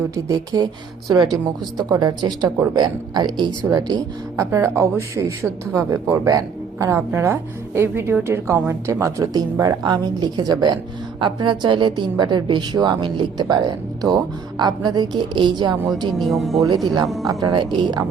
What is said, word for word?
ভিডিওটি দেখে সূরাটি মুখস্থ করার চেষ্টা করবেন। আর এই সূরাটি আপনারা অবশ্যই শুদ্ধভাবে পড়বেন। আর আপনারা এই ভিডিওটির কমেন্টে মাত্র তিনবার আমিন লিখে যাবেন। আপনারা চাইলে তিনবারের বেশিও আমিন লিখতে পারেন। তো আপনাদেরকে এই যে আমলটি নিয়ম বলে দিলাম, আপনারা এই